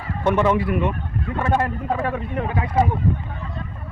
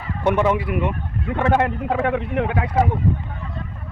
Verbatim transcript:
खनबा दाउन गिदिं दं बिदिनो खारबाय थाखाय बिदिनो खारबाय थागोन बिदिनो गाइस खानांगौ